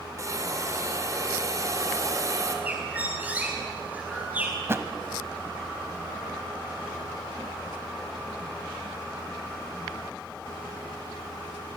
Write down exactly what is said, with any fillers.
(no speech)